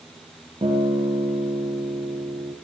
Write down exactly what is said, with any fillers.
(no speech)